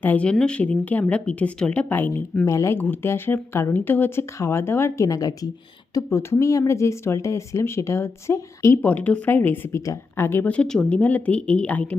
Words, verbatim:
তাই জন্য সেদিনকে আমরা পিঠের স্টলটা পাইনি। মেলায় ঘুরতে আসার কারণই তো হচ্ছে খাওয়া দাওয়ার কেনাকাটি। তো প্রথমেই আমরা যে স্টলটা এসেছিলাম সেটা হচ্ছে এই পটেটো ফ্রাই রেসিপিটা। আগের বছর চণ্ডী মেলাতেই এই আইটেম